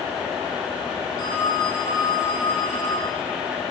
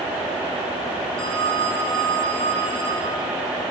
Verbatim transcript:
(no speech)